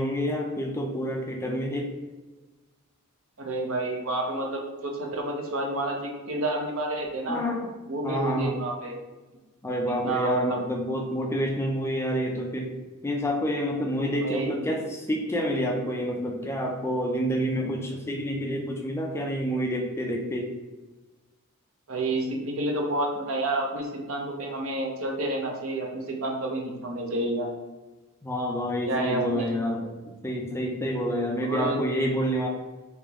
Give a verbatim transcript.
होंगे यार फिर तो पूरा थिएटर में ही। अरे भाई वहाँ पे मतलब जो छत्रपति शिवाजी महाराज जी के किरदार निभा रहे थे ना, वो हाँ भी हाँ थे हाँ। वहाँ पे। अरे बाप रे इतना यार मतलब मतलब बहुत मोटिवेशनल मूवी यार ये तो फिर। मीन्स आपको ये मतलब मूवी देख के मतलब क्या वही। सीख क्या मिली आपको, ये मतलब क्या आपको जिंदगी में कुछ सीखने के लिए कुछ मिला क्या नहीं मूवी देखते देखते। भाई सीखने के लिए तो बहुत मिला यार, अपने सिद्धांतों पे हमें चलते रहना चाहिए, अपने सिद्धांत कभी नहीं छोड़ने चाहिए। हाँ भाई क्या सही है बोला अपने। यार। सही सही सही बोला यार, मैं भी आपको और यही बोलने वाला